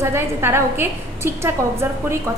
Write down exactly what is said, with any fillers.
বোঝা যায় যে তারা ওকে ঠিকঠাক অবজার্ভ করেই কথা